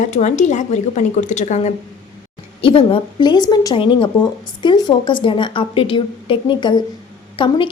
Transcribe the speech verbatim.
Twenty lakh வரைக்கும் பண்ணி கொடுத்துட்ருக்காங்க. இவங்க பிளேஸ்மெண்ட் ட்ரைனிங் அப்போது ஸ்கில் ஃபோக்கஸ்டான ஆப்டிடியூட், டெக்னிக்கல், கம்யூனிகேஷன்